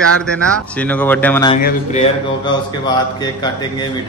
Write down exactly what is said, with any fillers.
प्यार देना। शीनू का बर्थडे मनाएंगे, अभी प्रेयर होगा, उसके बाद केक काटेंगे।